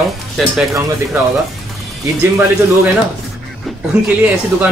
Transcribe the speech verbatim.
शायद बैकग्राउंड में दिख रहा होगा, ये जिम वाले जो लोग हैं ना, उनके लिए ऐसी दुकान